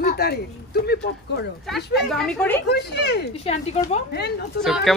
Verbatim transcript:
তুমি তারে তুমি পপ করো আমি করি খুশি তুই আন্টি করব হ্যাঁ নতুন